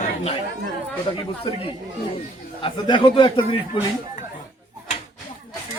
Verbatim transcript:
ওটা কি বুঝছেন কি? আচ্ছা দেখো তো একটা জিনিস বলি,